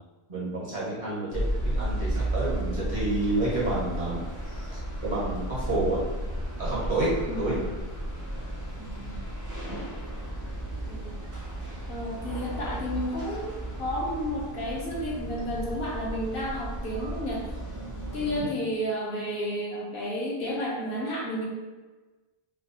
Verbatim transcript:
Mình vẫn xài tiếng Anh, và trên tiếng Anh thì sắp tới mình sẽ thi mấy cái bằng cái bằng TOEFL á, à, không TOEIC TOEIC. Ờ, thì hiện tại thì mình cũng có một cái dự định gần gần giống bạn là mình đang học tiếng Nhật. Tuy nhiên thì về cái kế hoạch ngắn hạn thì mình